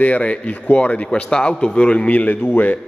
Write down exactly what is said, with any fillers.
vedere il cuore di questa auto, ovvero il milleduecento